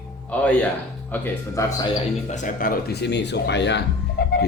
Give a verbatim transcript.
Oh iya, oke sebentar saya ini saya taruh di sini supaya